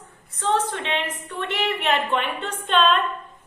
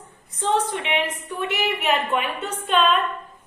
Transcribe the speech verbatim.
So students, today we are going to start